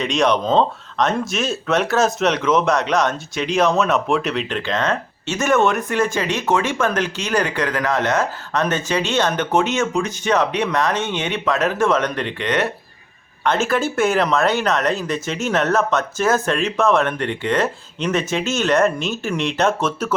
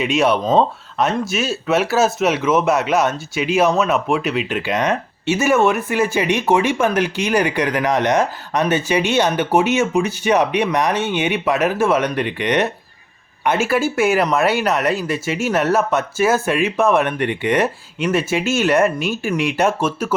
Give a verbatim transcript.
செடியாகவும் அஞ்சு twelve cross twelve grow பேக்கில் அஞ்சு செடியாகவும் நான் போட்டு விட்டுருக்கேன். இதில் ஒரு சில செடி கொடி பந்தல் கீழே இருக்கிறதுனால அந்த செடி அந்த கொடியை பிடிச்சிட்டு அப்படியே மேலேயும் ஏறி படர்ந்து வளர்ந்துருக்கு. அடிக்கடி பெய்கிற மழையினால் இந்த செடி நல்லா பச்சையாக செழிப்பாக வளர்ந்துருக்கு. இந்த செடியில் நீட்டு நீட்டாக கொத்து